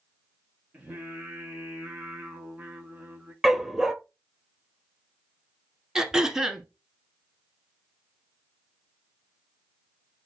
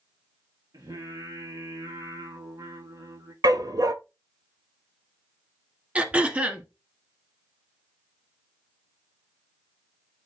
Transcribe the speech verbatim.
(no speech)